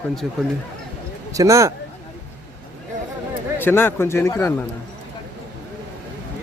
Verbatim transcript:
కొంచెం కొంచెం చిన్న చిన్న కొంచెం వెనక్కి రండి నాన్న.